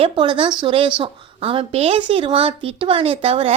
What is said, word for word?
அதே போல தான் சுரேஷும். அவன் பேசிடுவான், திட்டுவானே தவிர